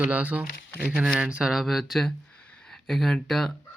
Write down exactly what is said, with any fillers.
চলে আসো, এখানে অ্যান্সার হবে হচ্ছে এখানটা